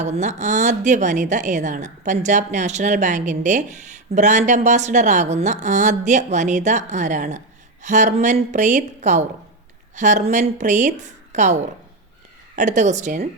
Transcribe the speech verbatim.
ആകുന്ന ആദ്യ വനിത ഏതാണ്? പഞ്ചാബ് നാഷണൽ ബാങ്കിൻ്റെ ബ്രാൻഡ് അംബാസിഡർ ആകുന്ന ആദ്യ വനിത ആരാണ്? ഹർമൻപ്രീത് കൗർ. ഹർമൻപ്രീത് കൗർ. അടുത്ത ക്വസ്റ്റ്യൻ,